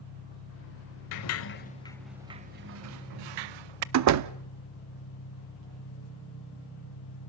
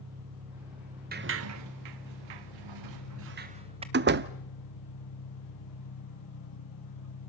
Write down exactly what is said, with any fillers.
(no speech)